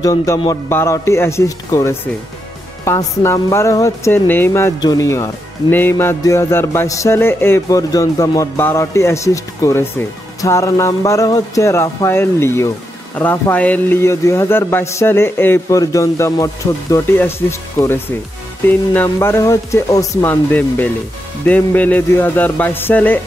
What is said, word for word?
পর্যন্ত মোট বারোটি অ্যাসিস্ট করেছে। পাঁচ নম্বরে হচ্ছে নেইমার জুনিয়র। নেইমার দুই হাজার বাইশ সালে এই পর্যন্ত মোট বারোটি অ্যাসিস্ট করেছে। চার নম্বরে হচ্ছে রাফায়েল লিও। রাফায়েল লিও দুই হাজার বাইশ সালে এই পর্যন্ত মোট চোদ্দটি অ্যাসিস্ট করেছে। তিন নম্বরে হচ্ছে ওসমান দেমবেলে। দেমবেলে দুই হাজার বাইশ সালে